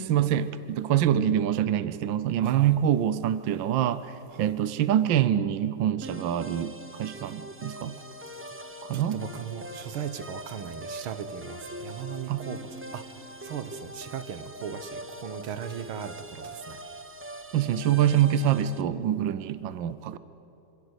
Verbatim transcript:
すみません、えっと、詳しいこと聞いて申し訳ないんですけども、その山並工房さんというのは、えっと、滋賀県に本社がある会社さんですか？かな？僕も所在地が分かんないんで調べてみます。山並工房さん。あ、そうですね。滋賀県の甲賀市、ここのギャラリーがあるところですね。そうですね。障害者向けサービスと Google にあの書く